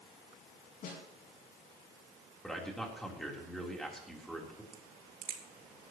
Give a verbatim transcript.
But I did not come here to merely ask you for a